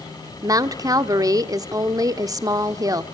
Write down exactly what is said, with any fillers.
Mount Calvary is only a small hill.